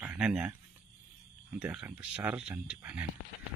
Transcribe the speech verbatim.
panen ya, nanti akan besar dan dipanen.